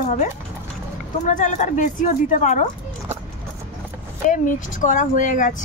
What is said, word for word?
হবে। তোমরা চাইলে তার বেশিও দিতে পারো। এ মিক্সড করা হয়ে গেছে।